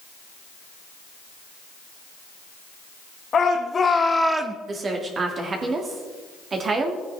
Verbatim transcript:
Advance! The Search After Happiness, a tale